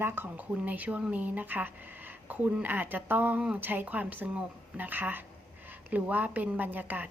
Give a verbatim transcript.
รักของคุณในช่วงนี้นะคะคุณอาจจะต้องใช้ความสงบนะคะหรือว่าเป็นบรรยากาศ